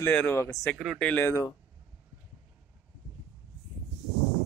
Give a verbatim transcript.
లేరు, ఒక సెక్యూరిటీ లేదు.